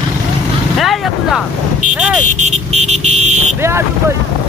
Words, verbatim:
Hey, Abdullah! Hey! Where are you going?